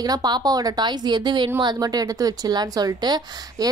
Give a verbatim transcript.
பாப்பாவோட டாய்ஸ் எது வேணுமோ அது மட்டும் எடுத்து வச்சிடலான்னு சொல்லிட்டு